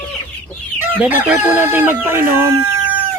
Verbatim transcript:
Then after po natin magpainom,